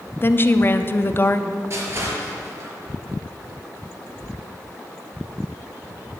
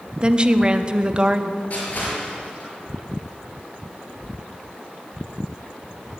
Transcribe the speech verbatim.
Then she ran through the garden.